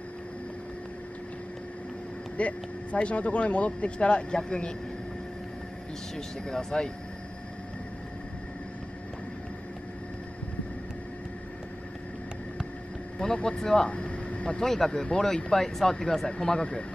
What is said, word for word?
で最初のところに戻ってきたら逆に一周してください。このコツは、まあ、とにかくボールをいっぱい触ってください。細かく